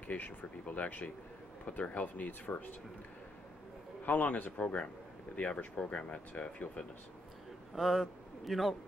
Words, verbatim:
for people to actually put their health needs first. Mm-hmm. How long is the program, the average program at uh, Fuel Fitness? Uh, you know,